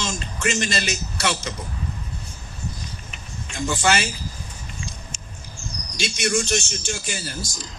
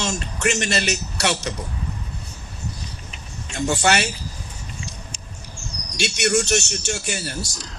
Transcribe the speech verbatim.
found criminally culpable. Number five, D P Ruto should tell Kenyans